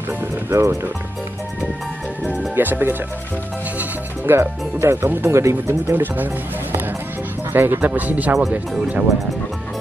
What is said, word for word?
Tuh, tuh, tuh, tuh. Biasa biasa. Enggak, udah kamu tuh nggak ada imut-imutnya udah sekarang. Nah, kayak kita posisi di sawah guys, tuh di sawah ya.